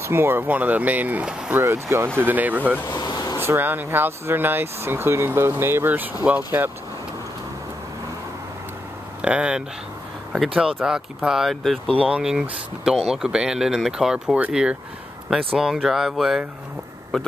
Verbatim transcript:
It's more of one of the main roads going through the neighborhood. Surrounding houses are nice, including both neighbors, well kept. And I can tell it's occupied. There's belongings that don't look abandoned in the carport here. Nice long driveway with